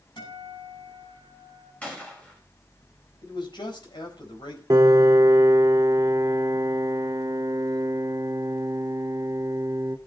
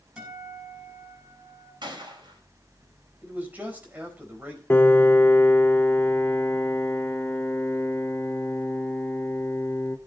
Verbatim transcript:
It was just after the rate.